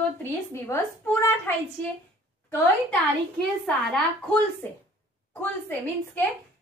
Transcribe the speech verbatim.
તો ત્રીસ દિવસ પૂરા થાય છે. કઈ તારીખે શાળા ખુલશે? ખુલશે મીન્સ કે